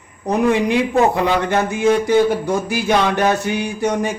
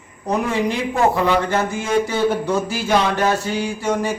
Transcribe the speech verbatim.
ਉਹਨੂੰ ਇੰਨੀ ਭੁੱਖ ਲੱਗ ਜਾਂਦੀ ਹੈ ਤੇ ਇੱਕ ਦੋਧੀ ਜਾਣ ਡਿਆ ਸੀ ਤੇ ਉਹਨੇ